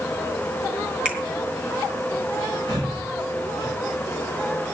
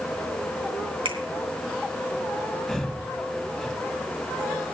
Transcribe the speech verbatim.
(no speech)